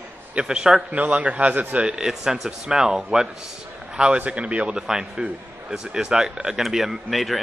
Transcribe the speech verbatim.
If a shark no longer has its uh, its sense of smell, what, how is it going to be able to find food? Is, is that going to be a major